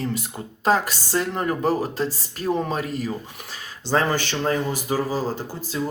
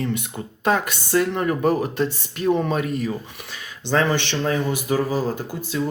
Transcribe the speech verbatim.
Римську. Так сильно любив отець Піо Марію. Знаємо, що вона його оздоровила. Таку цілу